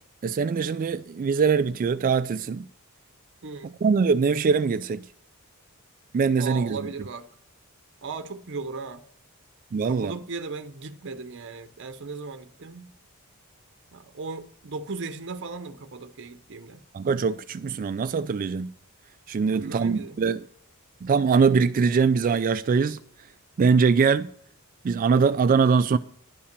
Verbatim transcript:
E senin de şimdi vizeler bitiyor, tatilsin. Hmm. O zaman diyorum Nevşehir'e mi geçsek? Ben de seni Aa, olabilir gezdirdim. bak. Aa, çok güzel olur ha. Valla. Kapadokya'ya da ben gitmedim yani. En son ne zaman gittim? Ha, o dokuz yaşında falandım Kapadokya'ya gittiğimde. Kanka çok küçük müsün onu nasıl hatırlayacaksın? Şimdi Hmm, tam hangi? böyle, tam ana biriktireceğim biz yaştayız. Bence gel. Biz Anada, Adana'dan sonra